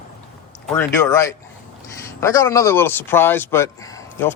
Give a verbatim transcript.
we're gonna do it right. And I got another little surprise, but you'll